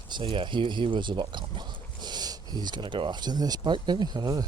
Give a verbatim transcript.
So yeah, he he was a lot calmer. He's going to go after this bike maybe, I don't know.